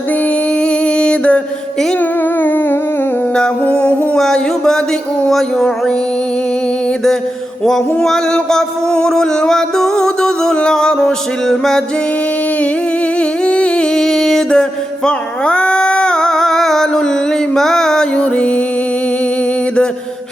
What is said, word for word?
إنه هو يبدئ ويعيد وهو الغفور الودود ذو العرش المجيد فعال لما يريد